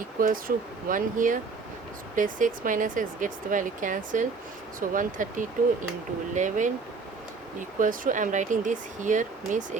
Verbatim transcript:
equals to one here, so plus x minus x gets the value cancelled, so one hundred thirty-two into eleven equals to, I am writing this here, means